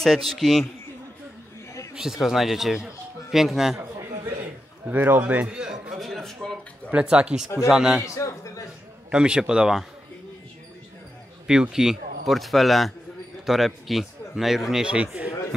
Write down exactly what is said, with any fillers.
Seczki, wszystko znajdziecie. Piękne wyroby, plecaki skórzane, to mi się podoba. Piłki, portfele, torebki najróżniejszej